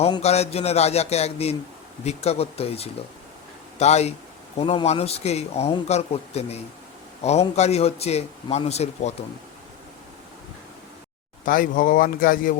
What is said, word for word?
অহংকারের জন্য রাজাকে একদিন ভিক্ষা করতে হয়েছিল। তাই কোনো মানুষকেই অহংকার করতে নেই। অহংকারই হচ্ছে মানুষের পতন। তাই ভগবানকে আজকে